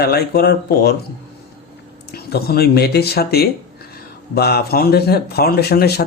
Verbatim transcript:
সেলাই করার পর তখন ওই ম্যাটের সাথে বা ফাউন্ডেশন ফাউন্ডেশনের সাথে